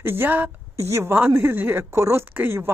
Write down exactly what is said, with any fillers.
Я Євангеліє, коротке Євангеліє.